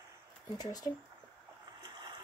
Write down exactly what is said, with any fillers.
Interesting.